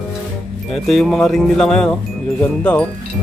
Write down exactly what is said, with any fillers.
Ito yung mga ring nila ngayon, oh. Gaganda, oh.